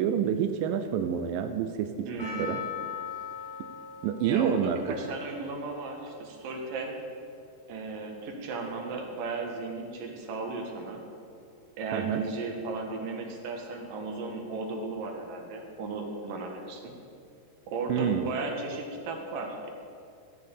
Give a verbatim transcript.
Diyorum da hiç yanaşmadım ona ya, bu sesli kitaplara. Hmm. İyi mi onlar? Birkaç tane uygulama var. İşte Storytel e, Türkçe anlamda bayağı zengin içerik sağlıyor sana. Eğer İngilizce falan dinlemek istersen Amazon Audible'u var herhalde. Onu kullanabilirsin. Orada hmm. bayağı çeşit kitap var.